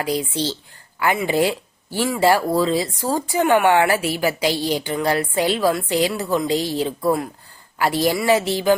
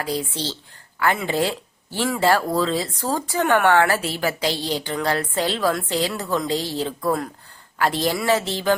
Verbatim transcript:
ஏகாதேசி அன்று இந்த ஒரு சூட்சமமான தீபத்தை ஏற்றுங்கள், செல்வம் சேர்ந்து கொண்டே இருக்கும். அது என்ன தீபம்